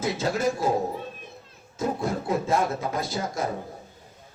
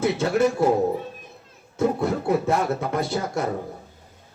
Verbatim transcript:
झगड़े को तू घर को त्याग तपस्या कर।